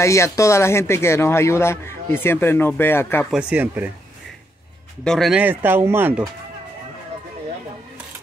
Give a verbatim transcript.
Y a toda la gente que nos ayuda y siempre nos ve acá, pues siempre. Don René está ahumando.